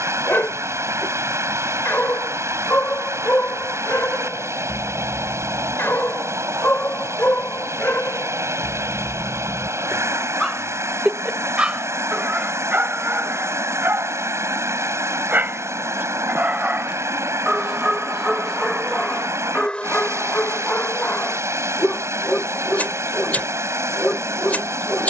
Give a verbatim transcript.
(no speech)